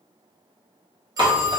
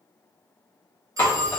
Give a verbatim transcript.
(no speech)